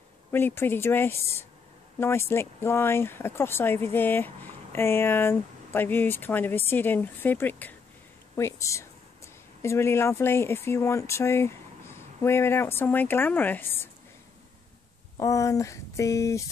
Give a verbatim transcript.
Really pretty dress, nice neckline, a crossover there, and they've used kind of a satin fabric, which is really lovely if you want to wear it out somewhere glamorous. On the